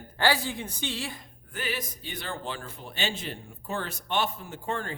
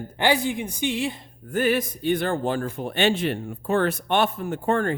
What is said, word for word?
As you can see, this is our wonderful engine. Of course, off in the corner